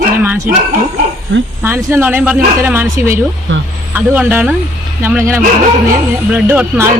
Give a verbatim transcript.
മാനസി എടുക്കൂ. മാനസിനെ നുണയും പറഞ്ഞ് വിളിച്ചാലേ മാനസി വരൂ. അതുകൊണ്ടാണ് നമ്മളിങ്ങനെ ബ്ലഡ് കൊടുത്ത് നാല്